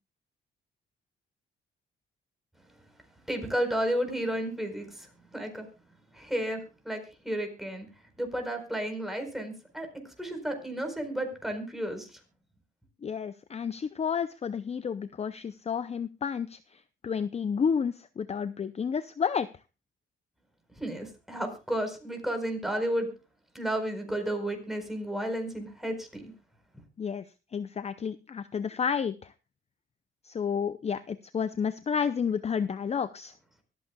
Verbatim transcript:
Typical Tollywood heroine physics, like a hair like hurricane, dupatta flying license, and expressions are innocent but confused. Yes, and she falls for the hero because she saw him punch twenty goons without breaking a sweat. Yes, of course, because in Tollywood, love is equal to witnessing violence in H D. Yes, exactly, after the fight. So, yeah, it was mesmerizing with her dialogues.